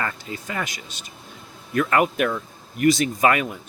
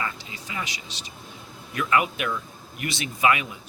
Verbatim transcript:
act a fascist. You're out there using violence